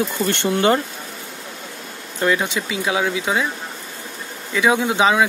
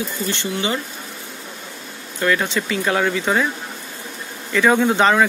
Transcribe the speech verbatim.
খুবই সুন্দর। তবে এটা হচ্ছে পিঙ্ক কালারের ভিতরে, এটাও কিন্তু দারুণ